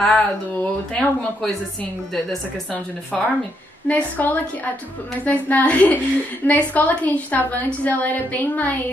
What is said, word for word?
Ou tem alguma coisa assim de, dessa questão de uniforme? Na escola que... Ah, tu, mas na, na, na escola que a gente tava antes, ela era bem mais...